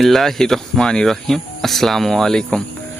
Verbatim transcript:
বিসমিল্লাহির রহমানির রহিম। আসসালামু আলাইকুম।